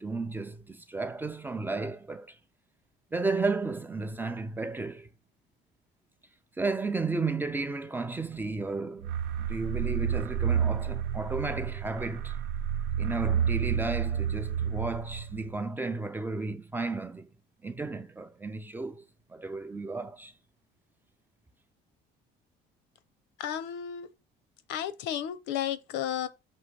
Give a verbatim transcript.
don't just distract us from life, but rather help us understand it better. So, as we consume entertainment consciously, or do you believe it has become an auto- automatic habit in our daily lives to just watch the content, whatever we find on the internet or any shows, whatever we watch? Um, I think like uh,